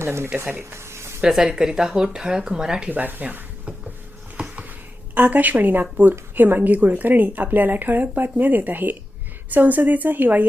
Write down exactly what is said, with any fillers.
मिनिटं झालीत. प्रसारित करीत आहोत ठळक मराठी बातम्या. आकाशवाणी नागपूर. हेमांगी कुलकर्णी आपल्याला ठळक बातम्या देत आहे. संसदेचं हिवाळी